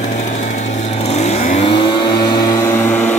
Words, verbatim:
(no speech)